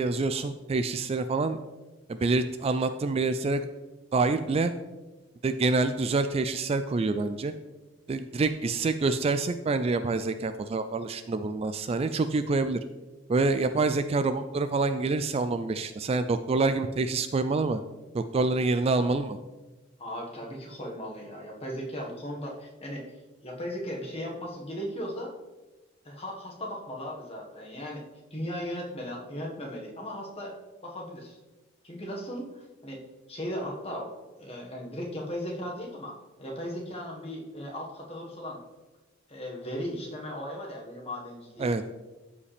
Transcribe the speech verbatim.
yazıyorsun. Teşhisleri falan e, belirt, anlattığın belirtilere dair bile de genelde güzel teşhisler koyuyor bence. De, direkt gitsek göstersek bence yapay zeka fotoğraflarla şunda bulunan sahneyi çok iyi koyabilir. Böyle yapay zeka robotları falan gelirse on on beş yılda sen doktorlar gibi teşhis koymalı mı? Doktorların yerini almalı mı? Abi tabii ki koymalı ya. Yapay zeka bu konuda yani yapay zeka bir şey yapması gerekiyorsa e, ha- hasta bakmalı abi zaten. Yani dünyayı yönetmeli, yönetmemeli ama hasta bakabilir. Çünkü nasıl hani şeyler hatta e, yani direkt yapay zeka değil ama yapay zekanın bir e, alt kategorisi olan e, veri işleme olayı var ya veri madenciliği. Evet.